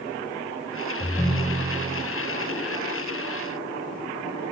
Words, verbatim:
(no speech)